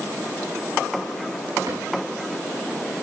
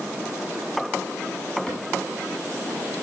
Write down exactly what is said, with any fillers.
(no speech)